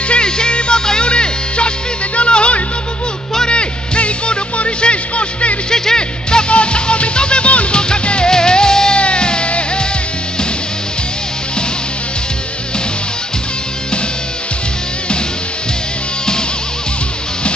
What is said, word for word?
সেই সেই বাতায়নে শ্বাসনিতে জ্বালা হয় তবু বুক ভরে, নেই কোনো পরিশেষ কষ্টের শেষে ব্যাপারটা আমি তবে বলবো কাকে।